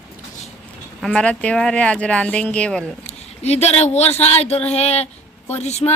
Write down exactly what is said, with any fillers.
हमारा त्योहार है, आज रांधेंगे। बोल इधर है वर्षा, इधर है करिश्मा।